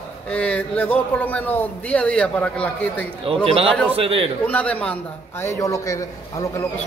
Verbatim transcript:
Eh, le doy por lo menos diez días para que la quiten. Okay, van a proceder una demanda a ellos, a lo que, a lo que lo